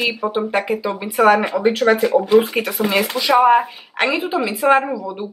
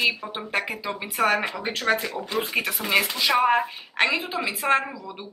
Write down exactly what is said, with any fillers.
potom takéto micelárne odličovacie obrúsky, to som neskúšala. Ani túto micelárnu vodu